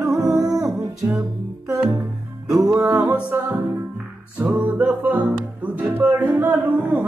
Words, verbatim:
जब तक दुआओं सा सौ दफा तुझे पढ़ न लूं।